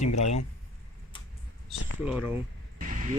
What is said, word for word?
Z kim grają? Z Florą.